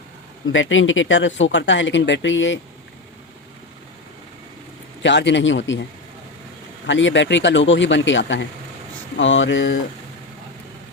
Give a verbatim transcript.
Battery indicator show करता है, लेकिन बैटरी ये चार्ज नहीं होती है, खाली ये बैटरी का लोगो ही बन के आता है। और